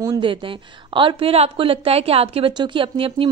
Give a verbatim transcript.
देते हैं और फिर आपको लगता है कि आपके बच्चों की अपनी अपनी